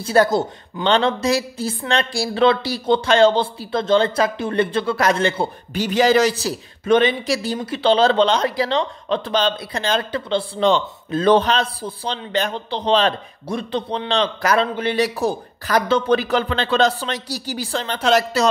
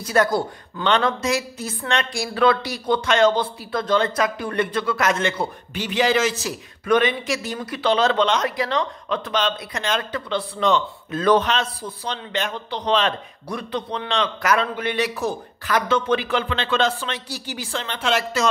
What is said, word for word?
দেখো মানবদেহের তৃষ্ণা কেন্দ্রটি কোথায় অবস্থিত? জলের চারটি উল্লেখযোগ্য কাজ লেখো। ভিভিআই রয়েছে। ফ্লোরিনকে দ্বিমুখী তলোয়ার বলা হয় কেন? অথবা এখানে আরেকটা প্রশ্ন, লোহা শোষণ ব্যাহত হওয়ার গুরুত্বপূর্ণ কারণগুলি লেখো। খাদ্য পরিকল্পনা করার সময় কি কি বিষয় মাথায় রাখতে হবে?